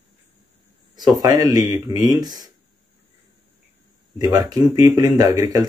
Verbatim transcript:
So finally it means the working people in the agriculture